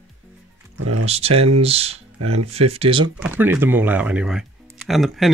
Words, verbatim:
What else? Tens and fifties. I printed them all out anyway. And the penny.